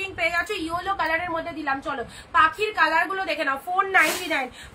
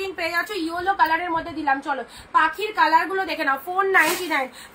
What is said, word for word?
পেয়ে যাচ্ছে ইয়েলো কালারের মধ্যে দিলাম। চলো পাখির কালার গুলো দেখে নাও, ফোর নাইনটি নাইন